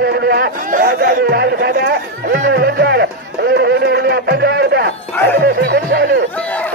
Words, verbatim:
రాజాలు వాళ్ళు కదా పదివేలు పదివేలు పదివేలు